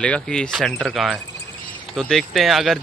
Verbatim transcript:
लेगा कि सेंटर कहाँ है। तो देखते हैं, अगर